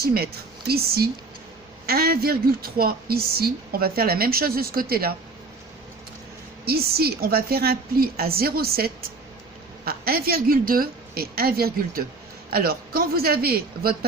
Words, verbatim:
centimètres ici, un virgule trois ici. On va faire la même chose de ce côté-là. Ici, on va faire un pli à zéro virgule sept, à un virgule deux et un virgule deux. Alors, quand vous avez votre